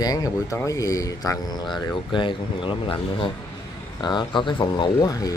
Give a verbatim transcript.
Sáng hay buổi tối thì tầng là đều ok, không cần lắm lạnh nữa ha. Đó, có cái phòng ngủ thì